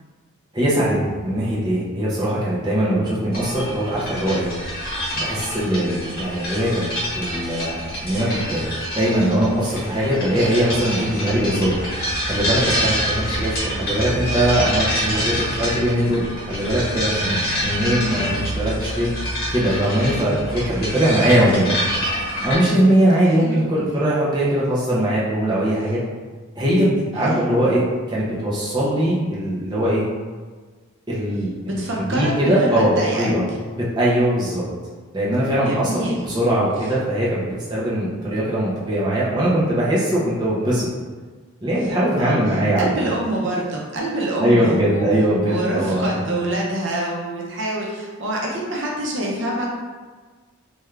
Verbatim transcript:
هي ساعدتني من ناحية إيه؟ هي بصراحة كانت دايمًا لمّا بتشوفني مقصّر خلاص عارفة اللي هو إيه، باحس يعني غالبًا ال إن أنا كنت دايمًا لو أنا مقصّر في حاجة بالاقيها هي مثلًا بتدّيها لي إنذار، خلّي بالك أنت خلّي بالك أنت مش عارف إيه اليومين دول، خلّي بالك من يومين ما اشتغلتش ليه، كده فاهماني؟ فهي كانت بتتابع معايا عمومًا. آه مش يوميًا عادي ممكن كل رايحة وجاية كده تهزر معايا بجملة أو أي حاجة، هي بتبقى عارفة اللي هو إيه، كانت بتوصّل لي ال اللي هو إيه، ال ال الdeal بتفكّرك كده آه، بالمبدأ أيوه، يعني. بت أيوه بالضبط، لإن أنا فعلًا باعصّب جميل. بسرعة وكده، فهي كانت بتستخدم طريقة كده منطقية معايا، وأنا كنت باحس وكنت باتبسط، اللي هي بتحاول تتعامل آه، معايا قلب عادي. الأم برضه، قلب أيوه الأم بجد، أيوه بجد، ورفقة آه. ولادها وبتحاول ما هو أكيد ما حدش هيفهمك